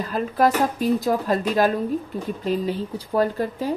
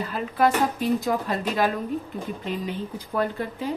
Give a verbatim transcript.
हल्का सा pinch of हल्दी डालूंगी क्योंकि प्लेन नहीं कुछ बॉईल करते हैं।